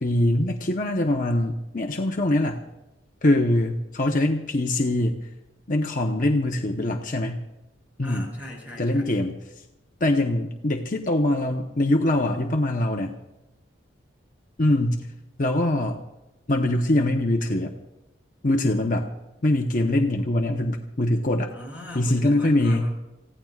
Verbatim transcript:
ปีคิดว่าน่าจะประมาณเนี่ยช่วงช่วงนี้แหละคือเขาจะเล่น พี ซี เล่นคอมเล่นมือถือเป็นหลักใช่ไหมอือ่ามใช่ใช่ใช่จะเล่นเกมแต่อย่างเด็กที่โตมาเราในยุคเราอ่ะยุคประมาณเราเนี่ยอืมแล้วก็มันเป็นยุคที่ยังไม่มีมือถืออะมือถือมันแบบไม่มีเกมเล่นอย่างทุกวันเนี้ยเป็นมือถือกดอ่ะ อ่า พี ซี มือถือก็ไม่ค่อยมี กดอ่า